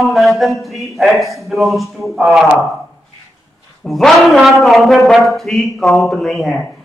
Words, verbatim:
less than three x belongs to R. One यहाँ count है but three count नहीं है.